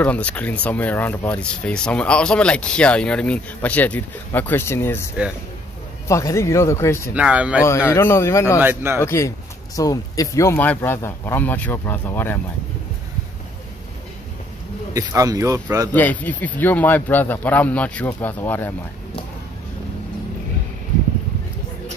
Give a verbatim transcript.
on the screen somewhere around about his face, somewhere, oh, somewhere like here, you know what I mean? But yeah, dude, my question is, yeah. Fuck, I think you know the question. Nah, I might oh, not. You don't know, you might not. I might not. Okay, so if you're my brother, but I'm not your brother, what am I? If I'm your brother? Yeah, if, if, if you're my brother, but I'm not your brother, what am I?